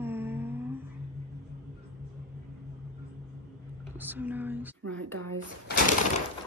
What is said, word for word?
Aww. So nice. Right, guys.